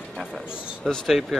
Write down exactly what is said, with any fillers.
Half-house. Let's tape here.